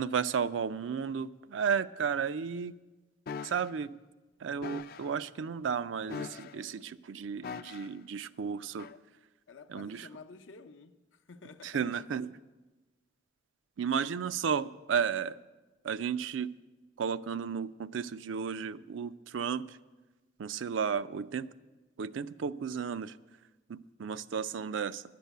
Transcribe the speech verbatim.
vai salvar o mundo. É, cara, aí, sabe, eu, eu acho que não dá mais esse, esse tipo de, de discurso. Era É pra um ser discurso. chamado G um. Imagina só, é, a gente colocando no contexto de hoje o Trump com, sei lá, oitenta oitenta e poucos anos numa situação dessa.